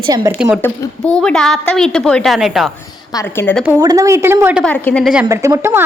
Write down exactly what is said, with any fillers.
ചെമ്പരത്തി മുട്ടും പൂവിടാത്ത വീട്ടിൽ പോയിട്ടാണ് കേട്ടോ പറിക്കുന്നത്. പൂവിടുന്ന വീട്ടിലും പോയിട്ട് പറിക്കുന്നുണ്ട്. ചെമ്പരത്തി മുട്ടും